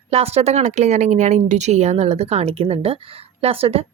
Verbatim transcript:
ലാസ്റ്റത്തെ കണക്കിൽ ഞാൻ എങ്ങനെയാണ് ഇൻറ്റു ചെയ്യുക എന്നുള്ളത് കാണിക്കുന്നുണ്ട്. ലാസ്റ്റത്തെ